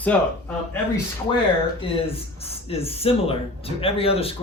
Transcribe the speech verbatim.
So um, every square is is similar to every other square.